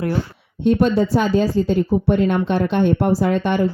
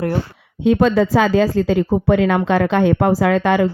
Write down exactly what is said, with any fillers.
प्रयोग. ही पद्धत साधी असली तरी खूप परिणामकारक आहे. पावसाळ्यात आरोग्य